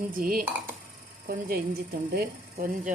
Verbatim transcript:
இஞ்சி, கொஞ்சம் இஞ்சி துண்டு, கொஞ்சம்